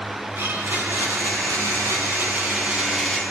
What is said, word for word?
(no speech)